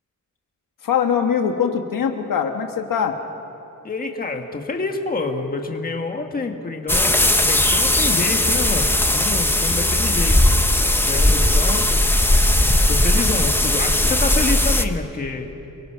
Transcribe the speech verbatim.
Fala, meu amigo, quanto tempo, cara? Como é que você tá? E aí, cara, tô feliz, pô. Meu time ganhou ontem, o Coringão venceu, não tem jeito, né, mano? Estamos, estamos daquele jeito. Ganhamos os jogos, tô felizão. Eu acho que você tá feliz também, né? Porque